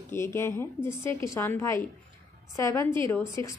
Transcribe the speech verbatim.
किए गए हैं, जिससे किसान भाई सेवन ज़ीरो सिक्स